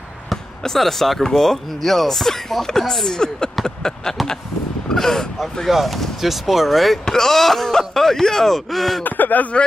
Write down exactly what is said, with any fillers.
That's not a soccer ball. Yo, fuck out of here. I forgot. It's your sport, right? Oh, yo, yo. That's right.